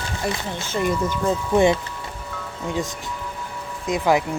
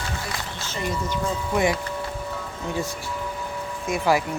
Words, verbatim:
I just want to show you this real quick. Let me just see if I can